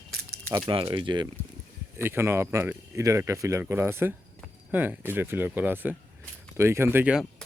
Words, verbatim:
আপনার ওই যে এইখানেও আপনার ইটার একটা ফিলার করা আছে, হ্যাঁ ইটার ফিলার করা আছে। তো এইখান থেকে